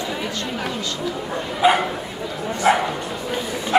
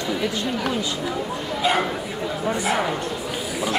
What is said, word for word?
Это же не гонщик. Борзой.